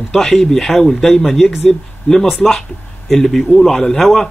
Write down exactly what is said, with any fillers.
المنتحي بيحاول دايما يجذب لمصلحته اللي بيقولوا على الهوا